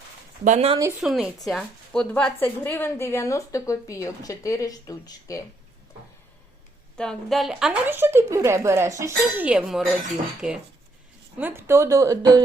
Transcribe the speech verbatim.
Банан і суниця. По двадцять гривень дев'яносто копійок. чотири штучки. Так, далі. А навіщо ти пюре береш? І ще ж є в морозилці. Ми б то до... до